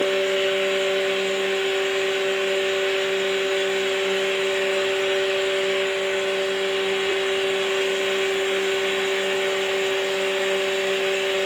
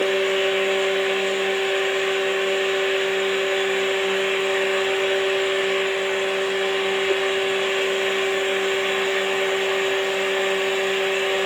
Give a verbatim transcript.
(no speech)